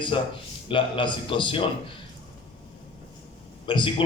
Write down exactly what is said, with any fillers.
la, la situación. Versículo